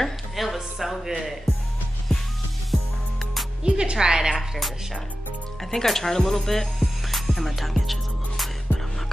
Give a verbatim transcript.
It was so good. You could try it after the show. I think I tried a little bit and my tongue itches a little bit, but I'm not